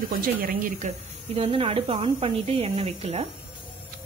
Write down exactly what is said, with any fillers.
இது கொஞ்சம் இறங்கி இருக்கு. இது வந்து நான் அடுப்பு ஆன் பண்ணிட்டு எண்ணெய் வைக்கல.